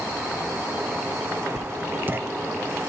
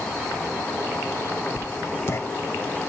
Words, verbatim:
(no speech)